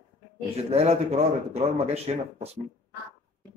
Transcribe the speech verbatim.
مش هتلاقي لها تكرار، التكرار ما جاش هنا في التصميم.